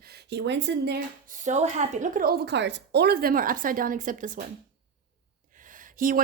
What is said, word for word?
He went in there so happy. Look at all the cards. All of them are upside down except this one. He went